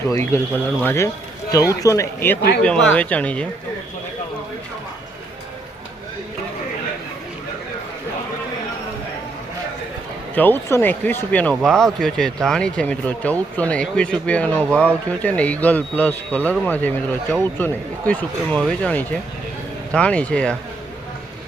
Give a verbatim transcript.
તો ઈગલ કલરમાં છે, ચૌદસો ને એક રૂપિયામાં વેચાણી છે। ચૌદસો ને એકવીસ રૂપિયાનો ભાવ થયો છે। ધાણી છે મિત્રો ચૌદસો ને એકવીસ રૂપિયાનો ભાવ થયો છે ને ઈગલ પ્લસ કલરમાં છે મિત્રો, ચૌદસો ને એકવીસ રૂપિયામાં વેચાણી છે ધાણી છે આ।